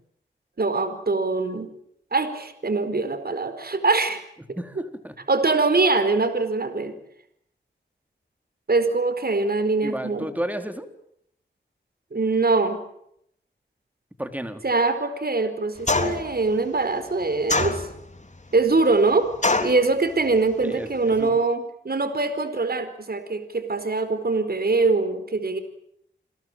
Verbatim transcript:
No, auto... Ay, se me olvidó la palabra. Autonomía de una persona, pues, pues como que hay una línea Igual, ¿tú, tú como... harías eso? No, ¿Por qué o no? sea, porque el proceso de un embarazo es, es duro, ¿no? Y eso que teniendo en Sí, cuenta es, que uno es un... no, uno no puede controlar, o sea, que, que pase algo con el bebé o que llegue